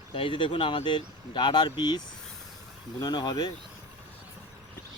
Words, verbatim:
তাই এই যে দেখুন আমাদের ডাঁটার বীজ বুনানো হবে।